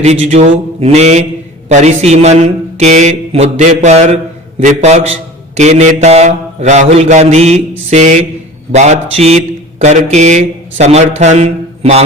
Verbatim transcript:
रिजिजू ने परिसीमन के मुद्दे पर विपक्ष के नेता राहुल गांधी से बातचीत करके समर्थन मांगा।